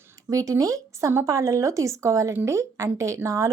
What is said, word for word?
వీటిని సమపాలల్లో తీసుకోవాలండి. అంటే నాలుగు